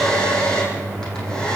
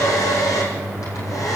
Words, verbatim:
(no speech)